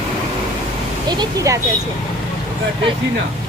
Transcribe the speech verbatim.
এটা কি গাছ আছে? ওটা দেশি না।